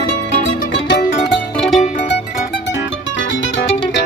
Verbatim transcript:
(no speech)